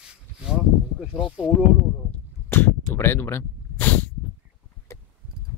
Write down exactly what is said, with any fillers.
No, šroub to, dobré, dobré.